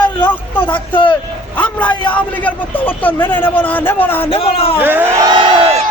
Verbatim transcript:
রক্ত থাকছে আমরা এই আওয়ামী লীগের প্রত্যাবর্তন মেনে নেব না নেব না নেব না